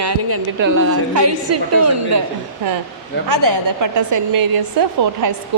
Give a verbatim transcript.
ഞാനും കണ്ടിട്ടുള്ളതാണ്, കഴിച്ചിട്ടുമുണ്ട്. അതെ അതെ പട്ട സെൻറ്റ് മേരീസ് ഫോർട്ട് ഹൈസ്കൂൾ